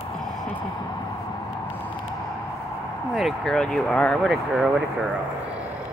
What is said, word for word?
What a girl you are. What a girl, what a girl.